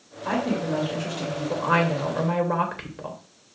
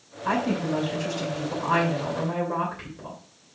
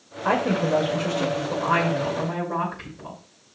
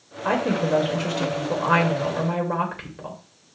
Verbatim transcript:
I think the most interesting people I know are my rock people.